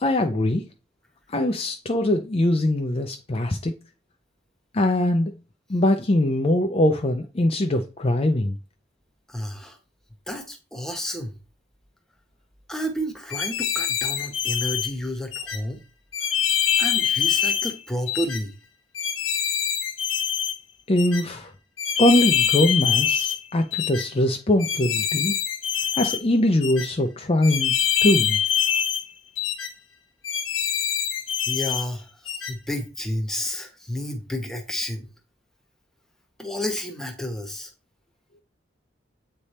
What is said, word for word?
I agree. I've started using less plastic and biking more often instead of driving. Ah, that's awesome. I've been trying to cut down on energy use at home and recycle properly. If only governments acted as responsibility as individuals are trying to. Yeah, big changes need big action. Policy matters.